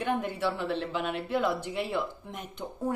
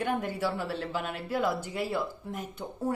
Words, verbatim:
grande ritorno delle banane biologiche, io metto un